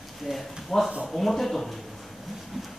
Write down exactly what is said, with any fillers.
で、回すと表と表です。